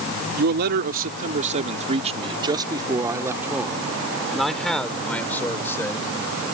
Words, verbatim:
Your letter of September seventh reached me just before I left home, and I have, I am sorry to say,